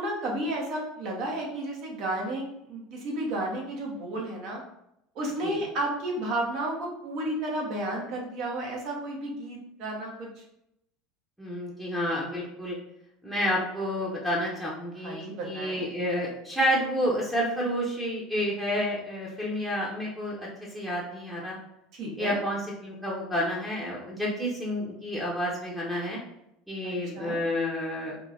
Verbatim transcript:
ना कभी ऐसा लगा है कि जैसे गाने किसी भी गाने के जो बोल है ना, उसने जी। आपकी भावनाओं को पूरी तरह बयान कर दिया हो, ऐसा कोई भी गीत, गाना कुछ? हुँ, जी हाँ, बिल्कुल। मैं आपको बताना हाँ चाहूँगी जी, बताएँ। कि अ, शायद वो सरफ़रोशी ए है अ, फ़िल्म या मेरे को अच्छे से याद नहीं आ रहा ठीक या है। कौन-सी फ़िल्म का वो गाना है। अ, जगजीत सिंह की आवाज़ में गाना है कि अच्छा। ब